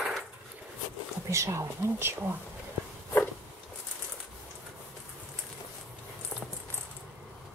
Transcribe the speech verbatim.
Побежала, ну ничего.